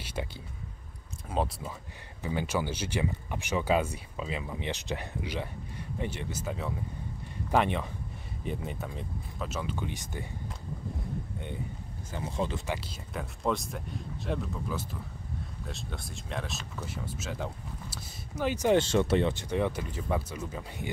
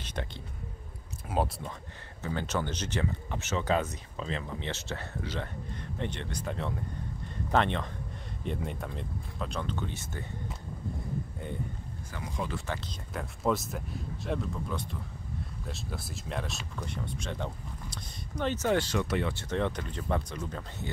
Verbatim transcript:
jakiś taki mocno wymęczony życiem, a przy okazji powiem Wam jeszcze, że będzie wystawiony tanio jednej tam w początku listy samochodów takich jak ten w Polsce, żeby po prostu też dosyć w miarę szybko się sprzedał. No i co jeszcze o Toyocie? Toyotę ludzie bardzo lubią.